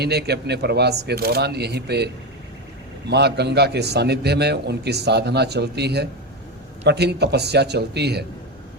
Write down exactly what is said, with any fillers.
महीने के अपने प्रवास के दौरान यहीं पे माँ गंगा के सानिध्य में उनकी साधना चलती है, कठिन तपस्या चलती है